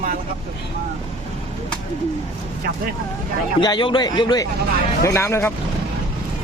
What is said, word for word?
มาแล้วครับมาจับเลยอย่ายกด้วยยกด้วยยกน้ำนะครับ